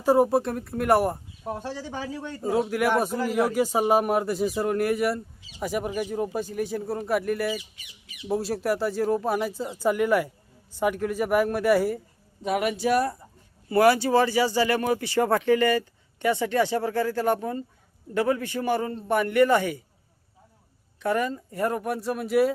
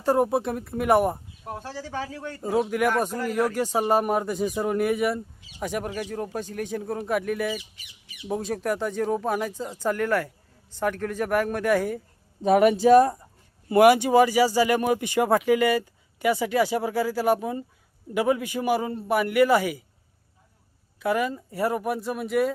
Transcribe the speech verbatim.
तर रोप कमीत कमी लावा। रोप दिल्यापासून योग्य सल्ला मार्गदर्शन सर्व नियोजन अशा प्रकारची रोपं सिलेक्शन करून काढलेली आहेत। बघू शकता आता जे रोप आणायचं चाललेलं आहे साठ किलोच्या बॅगमध्ये आहे। झाडांच्या मुळांची वाढ जास्त झाल्यामुळे पिशव्या फाटलेल्या आहेत, त्यासाठी अशा प्रकारे त्याला आपण डबल पिशवी मारून बांधलेलं आहे। कारण ह्या रोपांचं म्हणजे